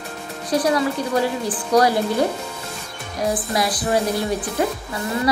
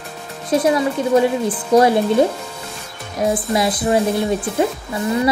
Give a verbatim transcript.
ശേഷം നമുക്ക് ഇതുപോലൊരു വിസ്കോ അല്ലെങ്കിൽ സ്മാഷറോ എന്തെങ്കിലും വെച്ചിട്ട് നന്നായി